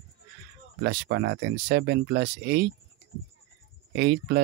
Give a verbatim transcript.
Plus pa natin. seven plus eight. eight plus